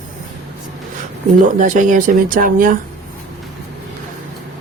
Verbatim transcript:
Mình lộn ra cho anh em xem bên trong nhá.